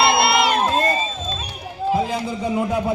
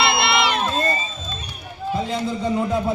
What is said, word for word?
కళ్యాణ్ దుర్గం నూట